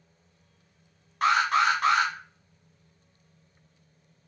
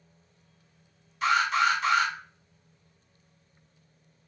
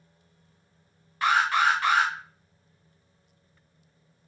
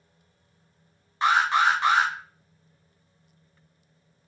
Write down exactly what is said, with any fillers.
(no speech)